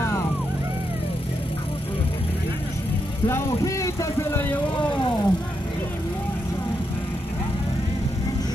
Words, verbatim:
老 P 在这里哟。